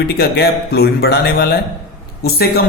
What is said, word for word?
का gap chlorine बढ़ाने वाला है, उससे कम